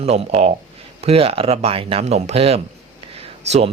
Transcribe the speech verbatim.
นมออกเพื่อระบายน้ำนมเพิ่มสวม